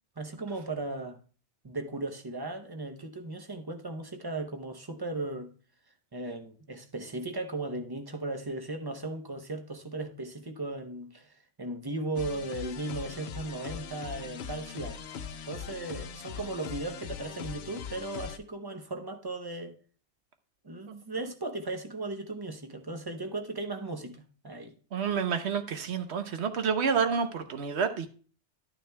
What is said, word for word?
Así como para, de curiosidad, en el YouTube Music encuentro música como súper eh, específica, como de nicho, por así decir. No sé, un concierto súper específico en, en vivo del mil novecientos noventa en tal ciudad. Entonces, son como los videos que te aparecen en YouTube, pero así como en formato de, de Spotify, así como de YouTube Music. Entonces, yo encuentro que hay más música ahí. Mm, me imagino que sí, entonces, ¿no? Pues le voy a dar una oportunidad y